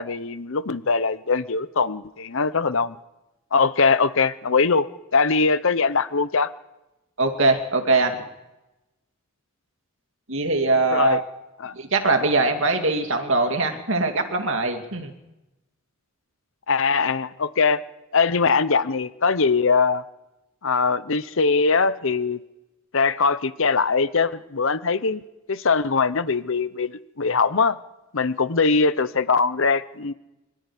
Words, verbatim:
vì lúc mình về là đang giữa tuần thì nó rất là đông. Ok, ok, đồng ý luôn. Để anh đi có gì anh đặt luôn cho. Ok, ok anh. Vậy thì uh, rồi. Vậy chắc là bây giờ em phải đi soạn đồ đi ha. Gấp lắm rồi. À, à ok. Ê, nhưng mà anh dặn thì có gì uh, uh, đi xe á, thì ra coi kiểm tra lại, chứ bữa anh thấy cái cái sơn của mày nó bị bị bị bị hỏng á. Mình cũng đi từ Sài Gòn ra